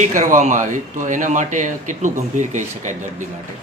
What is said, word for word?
કરવામાં આવી તો એના માટે કેટલું ગંભીર કહી શકાય દર્દી માટે?